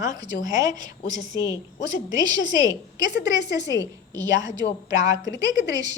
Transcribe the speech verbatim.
आँख जो है उससे, उस दृश्य से, किस दृश्य से, यह जो प्राकृतिक दृश्य